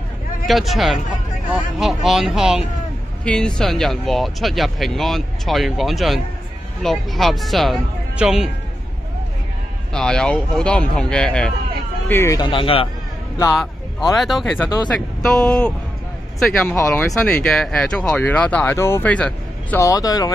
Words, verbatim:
吉祥岸漢天上人和，出入平安，財源廣進。六合常中嗱、啊、有好多唔同嘅誒、呃、標語等等噶啦。嗱、啊、我咧都其實都識都識任何農曆新年嘅誒祝賀語啦，但係都非常我對農曆